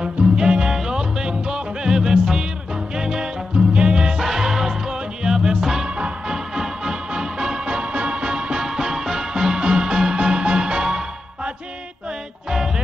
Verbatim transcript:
¿Quién es? Lo tengo que decir. ¿Quién es? ¿Quién es? Se los voy a decir. Pachito Echeverría.